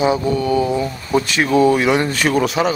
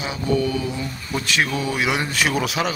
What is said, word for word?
하고 고치고 이런 식으로 살아가.